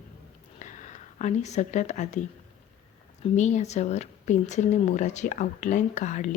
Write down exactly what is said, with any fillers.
आणि सगळ्यात आधी मी याच्यावर पेन्सिलने मोराची आउटलाईन काढली.